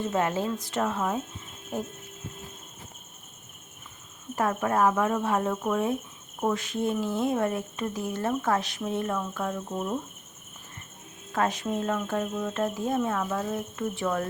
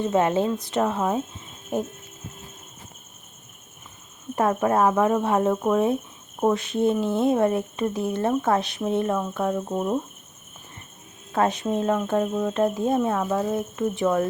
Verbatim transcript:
ব্যালেন্সটা হয়। তারপরে আবারও ভালো করে কষিয়ে নিয়ে এবার একটু দিয়ে দিলাম কাশ্মীরি লঙ্কার গুঁড়ো। কাশ্মীরি লঙ্কার গুঁড়োটা দিয়ে আমি আবারও একটু জল